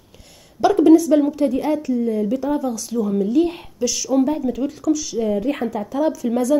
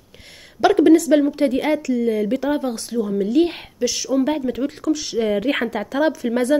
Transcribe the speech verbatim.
برك بالنسبه للمبتدئات البيطرافه غسلوهم مليح باش ومن بعد ما تعود لكمش الريحه نتاع التراب في المازان